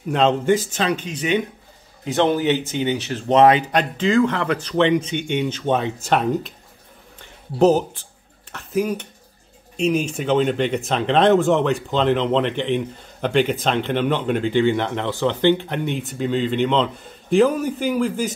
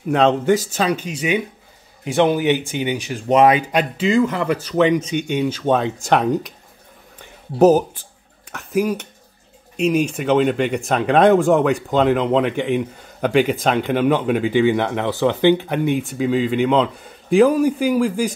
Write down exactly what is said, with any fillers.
Now this tank he's in is only eighteen inches wide. I do have a twenty inch wide tank, but I think he needs to go in a bigger tank. And I was always planning on wanting to get in a bigger tank, and I'm not going to be doing that now. So I think I need to be moving him on. The only thing with this